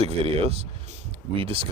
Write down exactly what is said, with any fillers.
videos, we discuss